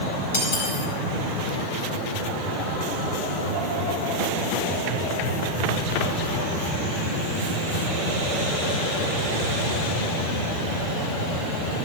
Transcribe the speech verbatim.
(no speech)